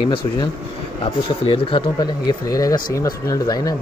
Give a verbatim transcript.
Same है original. आपको उसका फ्लेयर दिखाता हूँ पहले। ये फ्लेयर है, सेम है ओरिजिनल डिज़ाइन है।